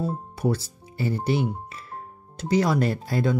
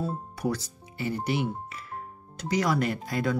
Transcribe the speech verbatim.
post anything. To be honest, I don't